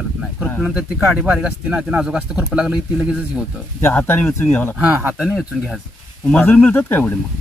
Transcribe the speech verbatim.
नाही. खुरपल्यानंतर ती काडी बारीक असते ना, ती नाजूक असते, खुरप लागलं ती लगेचच होतं. ते हाताने वेचून घ्यावं लागतं. हा, हाताने वेचून घ्यायचं. मजूर मिळतात काय एवढे?